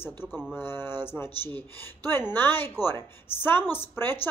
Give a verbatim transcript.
sa drugom, znači, to je najgore. Samo sprečava